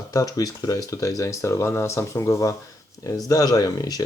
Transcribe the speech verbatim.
TouchWiz, która jest tutaj zainstalowana, Samsungowa, zdarzają jej się